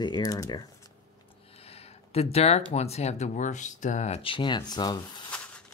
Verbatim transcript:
the air in there. The dark ones have the worst uh, chance of